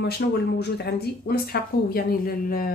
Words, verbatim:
شنو هو الموجود عندي ونسحقوه يعني